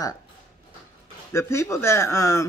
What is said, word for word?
The people that um